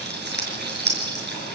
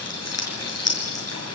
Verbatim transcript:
(no speech)